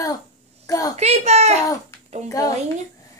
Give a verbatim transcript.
Go. Go. Creeper. Go. Don't boing.